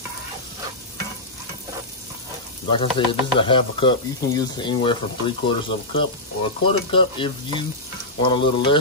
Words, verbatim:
Like I said, this is a half a cup. You can use it anywhere from three quarters of a cup or a quarter cup if you want a little less.